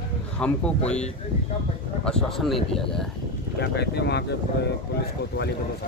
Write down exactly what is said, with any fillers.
हमको कोई आश्वासन नहीं दिया गया है। क्या कहते हैं वहाँ के पुलिस कोतवाली को?